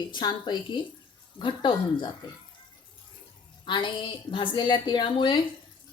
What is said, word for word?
छानपैकी घट्ट होऊन जाते. आणि भाजलेल्या तिळामुळे